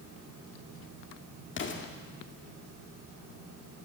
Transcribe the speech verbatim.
(no speech)